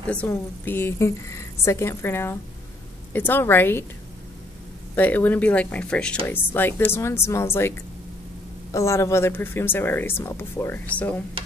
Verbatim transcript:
This one would be second for now. It's alright, but it wouldn't be like my first choice. Like, this one smells like a lot of other perfumes I've already smelled before, so